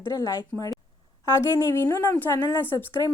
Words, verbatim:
ಇದ್ರೆ ಲೈಕ್ ಮಾಡಿ. ಹಾಗೆ ನೀವು ಇನ್ನೂ ನಮ್ಮ ಚಾನಲ್ನ ಸಬ್ಸ್ಕ್ರೈಬ್